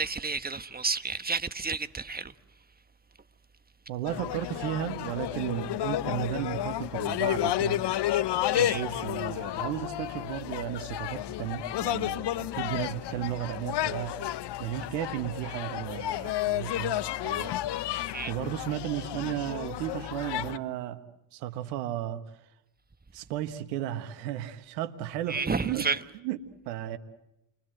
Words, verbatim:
داخليه كده في مصر، يعني في حاجات كتيره جدا حلوه. والله فكرت فيها ولكن علي لي علي لي علي لي علي عاوز استكشف برضه يعني الثقافات الثانيه. بس عاوز في ناس بتتكلم لغه ثانيه يعني كافي ان في حاجه. وبرضه سمعت ان اسبانيا لطيفه شويه، عندنا ثقافه سبايسي كده شطه حلوه. ف